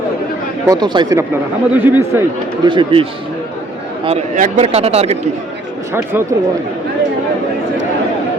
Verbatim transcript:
কত চাইছেন আপনারা? আমরা দুশো বিশ চাই। দুশো বিশ। আর একবার কাটা টার্গেট কি? ষাট সত্তর হয়।